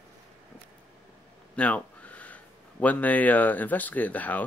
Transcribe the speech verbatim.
Now, when they uh, investigated the house,